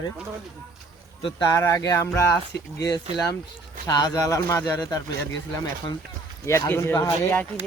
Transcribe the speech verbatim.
তো তার আগে আমরা গিয়েছিলাম শাহজালাল মাজারে, তারপর গিয়েছিলাম এখন